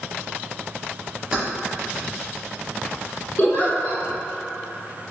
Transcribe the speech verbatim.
(no speech)